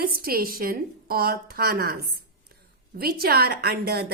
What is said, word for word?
station or thanas which are under the